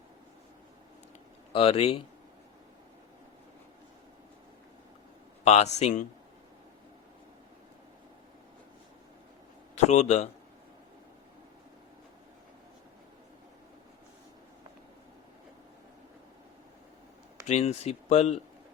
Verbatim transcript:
array, passing through the principal